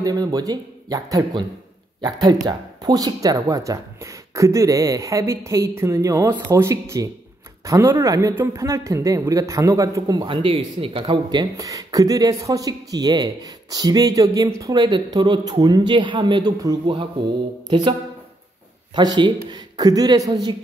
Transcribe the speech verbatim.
되면 뭐지? 약탈꾼, 약탈자, 포식자라고 하자. 그들의 habitat는요, 서식지. 단어를 알면 좀 편할 텐데 우리가 단어가 조금 안 되어 있으니까 가볼게. 그들의 서식지에 지배적인 프레데터로 존재함에도 불구하고, 됐어? 다시, 그들의 서식